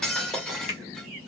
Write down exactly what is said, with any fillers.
(no speech)